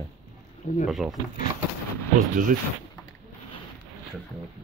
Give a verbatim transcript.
Пожалуйста. Пост держите.